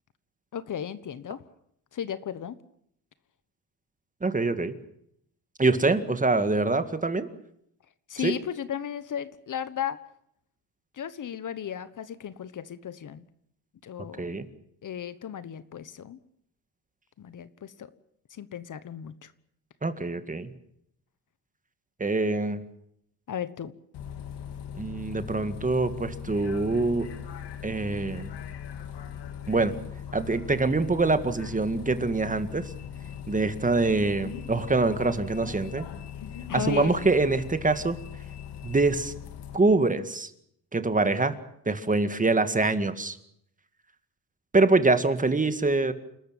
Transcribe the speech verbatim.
Ok, entiendo. Estoy de acuerdo. Ok, ok. ¿Y usted? O sea, ¿de verdad usted también? Sí, pues ¿Sí? yo también estoy, la verdad, yo sí lo haría casi que en cualquier situación. Ok. Yo eh, tomaría el puesto, tomaría el puesto sin pensarlo mucho. Ok, ok. Eh, A ver tú. mm, de pronto, pues tú... eh, bueno, a ti- te cambió un poco la posición que tenías antes, de esta de ojos que no ven, corazón que no siente. A Asumamos ver, que en este caso descubres que tu pareja te fue infiel hace años, pero pues ya son felices,